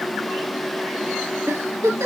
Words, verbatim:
(no speech)